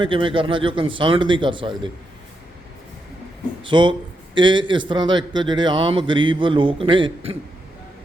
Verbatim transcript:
ਕਿਵੇਂ ਕਰਨਾ ਜੋ ਕੰਸਰਨਡ ਨਹੀਂ ਕਰ ਸਕਦੇ। ਸੋ ਇਹ ਇਸ ਤਰ੍ਹਾਂ ਦਾ ਇੱਕ ਜਿਹੜੇ ਆਮ ਗਰੀਬ ਲੋਕ ਨੇ